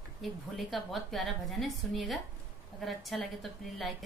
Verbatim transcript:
एक भोले का बहुत प्यारा भजन है, सुनिएगा। अगर अच्छा लगे तो प्लीज लाइक